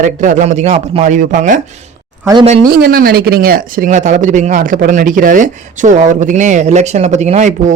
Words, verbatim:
Director அதெல்லாம் பார்த்திங்கன்னா அப்புறமா அறிவிப்பாங்க. அதே மாதிரி நீங்கள் என்ன நினைக்கிறீங்க சரிங்களா? தளபதி பார்த்திங்கன்னா அடுத்த படம் நடிக்கிறாரு. ஸோ அவர் பார்த்திங்கன்னா எலெக்ஷனில் பார்த்திங்கன்னா இப்போது